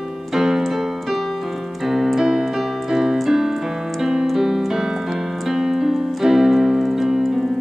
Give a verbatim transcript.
(no speech)